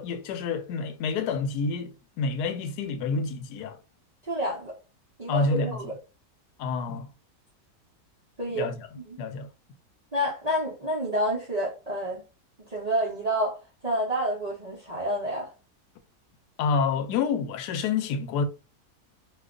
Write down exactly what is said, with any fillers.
有就是每每个等级每个 A B C 里边有几级啊？就两个，一个就两级。哦，可以了解了，了解了。那那那你当时呃，整个移到加拿大的过程是啥样的呀？啊、因为我是申请过